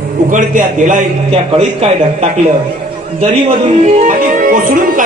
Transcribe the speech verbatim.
उकडत्या तेला त्या कळीत काय टाकलं, दरीमधून खाली कोसळून